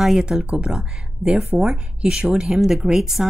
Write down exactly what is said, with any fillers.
ayat al-kubra. Therefore, he showed him the great sign